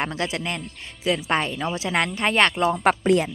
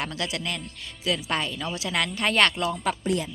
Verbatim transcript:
มันก็จะแน่นเกินไปเนาะเพราะฉะนั้นถ้าอยากลองปรับเปลี่ยน